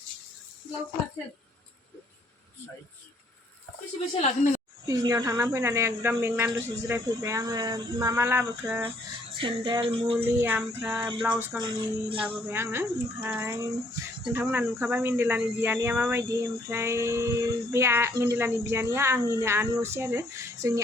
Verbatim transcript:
बिजनियाव थांना फैनानै एकदम मेंनानै दसे जिरायफैबाय आङो मा मा लाबोखो सेन्देल मुलि ओमफ्राय ब्लाउस गांनै लाबोबाय आङो ओमफ्राय नोंथांमोना नुखाबाय मेन्देलानि बियानैया माबायदि ओमफ्राय बे मेन्देलानि बियानैया आंनिनो आनै असे आरो जोंनि